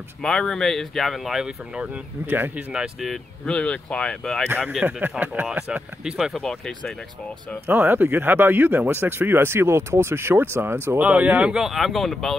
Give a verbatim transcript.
My roommate is Gavin Lively from Norton. Okay. He's, he's a nice dude. Really, really quiet, but I, I'm getting to talk a lot. So he's playing football at K-State next fall. So. Oh, that'd be good. How about you then? What's next for you? I see a little Tulsa shorts on. So what oh, about yeah, you? I'm going. I'm going to Butler.